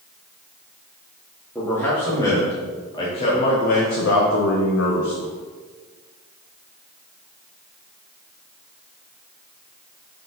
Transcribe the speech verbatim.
For perhaps a minute, I kept my glance about the room nervously.